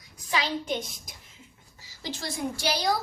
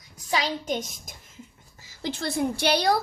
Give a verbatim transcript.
scientist, which was in jail